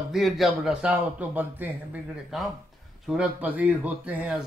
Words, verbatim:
तकदीर जब रसा हो तो बनते हैं बिगड़े काम, सूरत पजीर होते हैं